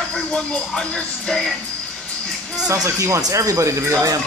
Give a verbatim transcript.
Everyone will understand. Sounds like he wants everybody to be a vampire.